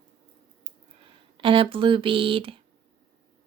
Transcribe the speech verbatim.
and a blue bead.